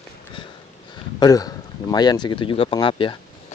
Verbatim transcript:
Aduh, lumayan segitu juga pengap ya.